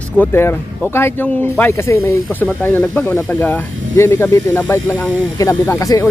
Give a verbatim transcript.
scooter o kahit yung bike, kasi may customer tayo na nagbagaw na taga G M A Cavite na bike lang ang kinabitan kasi